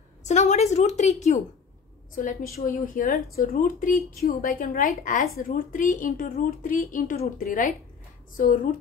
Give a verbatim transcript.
So now what is root three cube? So let me show you here. So root three cube I can write as root three into root three into root three, right? So root